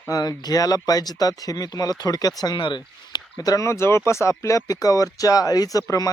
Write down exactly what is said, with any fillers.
घ्यायला पाहिजेतात हे मी तुम्हाला थोडक्यात सांगणार आहे. मित्रांनो, जवळपास आपल्या पिकावरच्या अळीचं प्रमाण